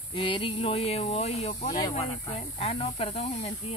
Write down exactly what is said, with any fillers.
Eric lo llevó y yo por ahí me di cuenta. Ah, no, perdón, mentira.